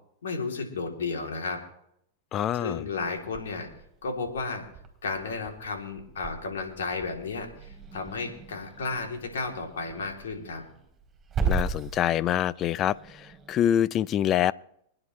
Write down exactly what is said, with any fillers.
ไม่รู้สึกโดดเดี่ยวนะครับซึ่งอาหลายคนเนี่ยก็พบว่าการได้รับคำอ่ากำลังใจแบบเนี้ยทำให้กกล้าที่จะก้าวต่อไปมากขึ้นครับ น่าสนใจมากเลยครับคือจริงๆแล้ว